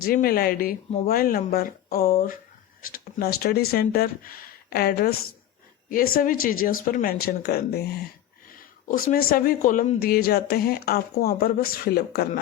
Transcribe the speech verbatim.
Gmail ID, mobile number और अपना study centre, address, ये सभी चीज़ें उस पर मेंशन कर दी हैं। उसमें सभी कॉलम दिए जाते हैं, आपको वहाँ पर बस फिलअप करना